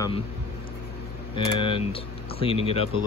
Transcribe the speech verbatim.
um, and cleaning it up a little.